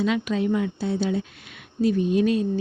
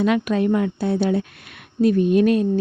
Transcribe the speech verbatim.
ಚೆನ್ನಾಗಿ ಟ್ರೈ ಮಾಡ್ತಾ ಇದ್ದಾಳೆ. ನೀವು ಏನೇ